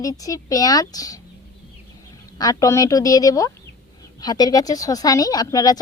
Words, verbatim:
দিচ্ছি পেঁয়াজ আর টমেটো দিয়ে দেব। হাতের কাছে শসা নেই, আপনারা